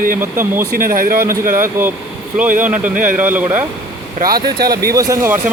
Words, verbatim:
ఇది మొత్తం మూసీ నది హైదరాబాద్ నుంచి ఇక్కడ ఫ్లో ఇదే ఉన్నట్టుంది హైదరాబాద్లో కూడా. రాత్రి చాలా బీభత్సంగా వర్షం